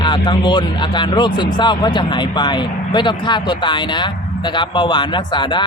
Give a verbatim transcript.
กังวลอาการโรคซึมเศร้าก็จะหายไปไม่ต้องฆ่าตัวตายนะนะครับเบาหวานรักษาได้